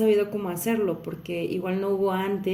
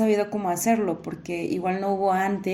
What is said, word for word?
sabido cómo hacerlo, porque igual no hubo antes